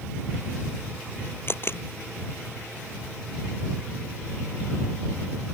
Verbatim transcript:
(no speech)